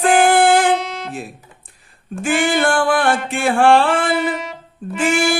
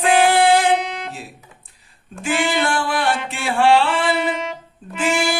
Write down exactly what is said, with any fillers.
से ये दिलवा के हाल दी